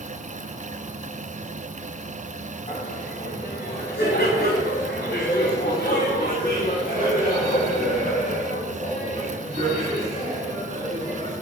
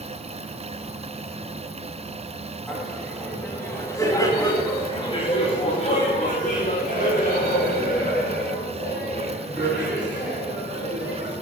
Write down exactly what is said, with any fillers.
(no speech)